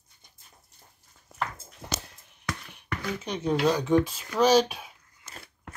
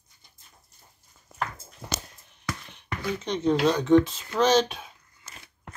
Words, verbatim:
Okay, give that a good spread.